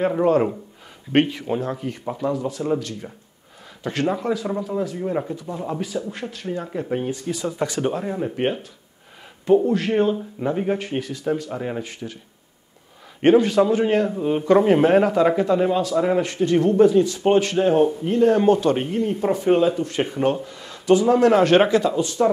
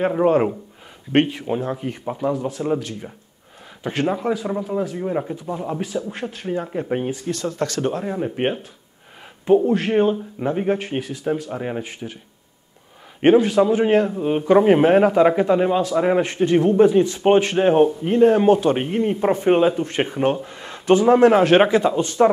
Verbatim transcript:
dolarů, byť o nějakých patnáct dvacet let dříve. Takže náklady srovnatelné s vývojem raketoplánu, aby se ušetřili nějaké penízky, tak se do Ariane pět použil navigační systém z Ariane čtyři. Jenomže samozřejmě, kromě jména, ta raketa nemá s Ariane čtyři vůbec nic společného, jiné motor, jiný profil letu, všechno. To znamená, že raketa odstartovala